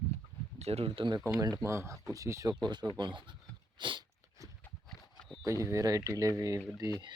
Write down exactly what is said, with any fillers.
જરૂર તમે કોમેન્ટમાં પૂછી શકો છો. પણ કઈ વેરાયટી લેવી એ બધી